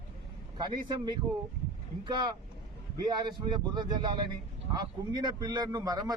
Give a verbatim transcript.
కనీసం మీకు ఇంకా బీఆర్ఎస్ మీద బురద జల్లాలని ఆ కుంగిన పిల్లర్ను మరమ్మ